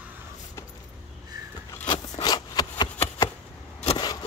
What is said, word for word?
(no speech)